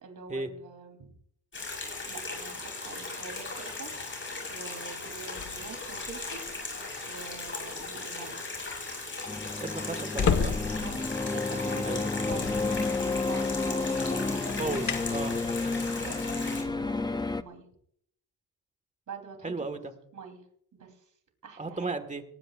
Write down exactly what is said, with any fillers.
اللي هو ال ايه لأ هنحط عليه توابل خفيفة وفي ملح وفلفل وملح. بس ما فيهاش البهارات خالص. اه ومية. بعد ما تحط حلو قوي ده. مية بس احط أحلى ميه حاجة قد ايه؟